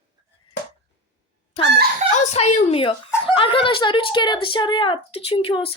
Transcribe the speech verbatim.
Tamam. O sayılmıyor. Arkadaşlar üç kere dışarıya attı çünkü o